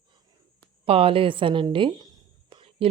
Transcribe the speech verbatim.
పాలు వేసానండి.